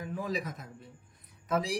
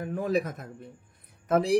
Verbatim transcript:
No লেখা থাকবে। তাহলে